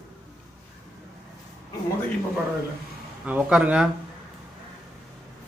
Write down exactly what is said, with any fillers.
முதல்ல இப்போ பரவாயில்ல. ஆ உட்காருங்க.